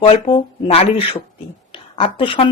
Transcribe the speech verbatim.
গল্প নারীর শক্তি, আত্মসম্মান